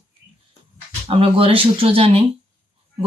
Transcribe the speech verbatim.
আমরা গড়ের সূত্র জানি,